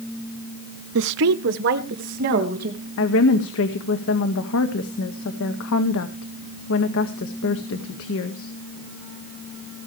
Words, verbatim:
The street was white with snow, which had... I remonstrated with them on the heartlessness of their conduct, when Augustus burst into tears.